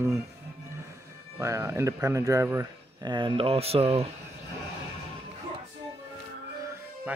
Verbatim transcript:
by an independent driver, and also